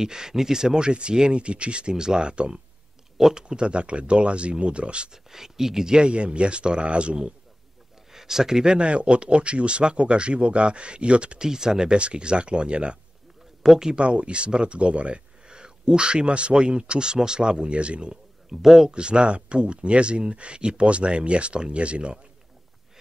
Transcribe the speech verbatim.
niti se može cijeniti čistim zlatom. Otkuda dakle dolazi mudrost i gdje je mjesto razumu? Sakrivena je od očiju svakoga živoga i od ptica nebeskih zaklonjena. Pogibao i smrt govore, ušima svojim čusmo slavu njezinu. Bog zna put njezin i poznaje mjesto njezino.